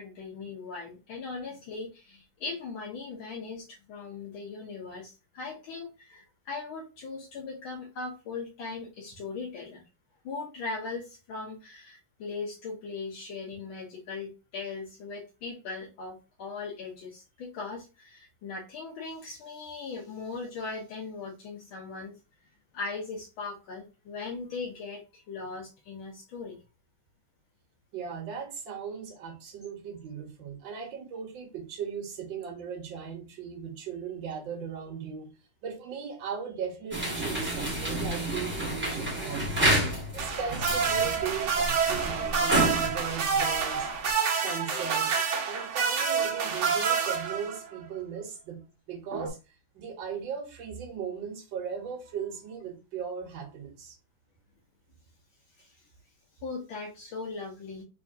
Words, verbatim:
dreamy world. And honestly, if money vanished from the universe, I think I would choose to become a full time storyteller who travels from place to place sharing magical tales with people of all ages because nothing brings me more joy than watching someone's eyes sparkle when they get lost in a story. Yeah, that sounds absolutely beautiful. And I can totally picture you sitting under a giant tree with children gathered around you. But for me, I would definitely choose something like being a magic author who spends the whole day capturing moments, rivers, birds, sunsets, and finding little details that most people miss the, because the idea of freezing moments forever fills me with pure happiness. Oh, that's so lovely.